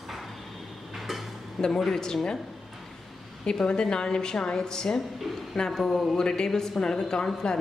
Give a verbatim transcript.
இந்த மூடி வச்சுருங்க. இப்போ வந்து நாலு நிமிஷம் ஆயிடுச்சு. நான் இப்போது ஒரு டேபிள் ஸ்பூன் அளவுக்கு கார்ன்ஃப்ளவர்